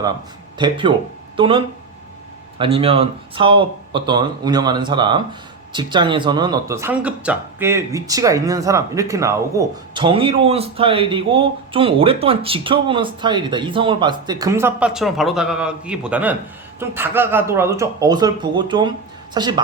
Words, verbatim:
사람, 대표 또는 아니면 사업 어떤 운영하는 사람, 직장에서는 어떤 상급자, 꽤 위치가 있는 사람 이렇게 나오고 정의로운 스타일이고 좀 오랫동안 지켜보는 스타일이다. 이성을 봤을 때 금사빠처럼 바로 다가가기보다는 좀 다가가더라도 좀 어설프고 좀 사실